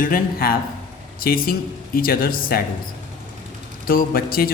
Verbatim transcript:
Children have chasing each others shadows. तो बच्चे जो